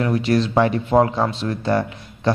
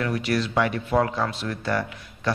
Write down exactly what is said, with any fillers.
which is by default comes with the